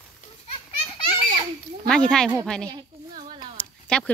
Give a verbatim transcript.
มาที่ไทยหูภายในจับขึ้น